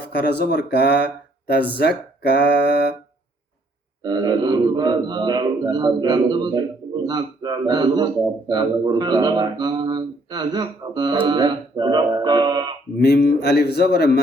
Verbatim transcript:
kara zabar ka, tazakka. Mim alif zabar ma.